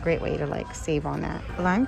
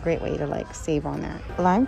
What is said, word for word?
Great way to like save on that. Lunch.